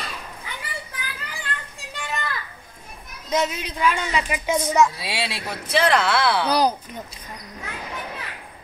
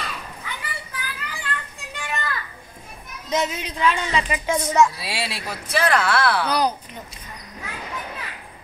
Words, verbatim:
వీడికి రావడంలా పెట్టదు కూడా రే నీకు వచ్చారా